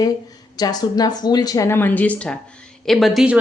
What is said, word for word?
જાસૂદના ફૂલ છે અને મંજીષ્ઠા એ બધી જ